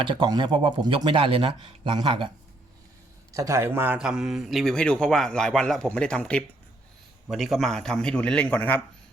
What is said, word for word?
อาจจะกล่องเนี่ยเพราะว่าผมยกไม่ได้เลยนะหลังหักอ่ะถ้าถ่ายออกมาทำรีวิวให้ดูเพราะว่าหลายวันแล้วผมไม่ได้ทำคลิปวันนี้ก็มาทำให้ดูเล่นๆก่อนนะครับ